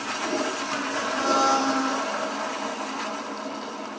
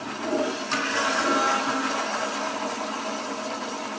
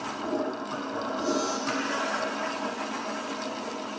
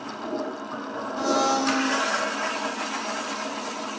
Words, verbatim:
(no speech)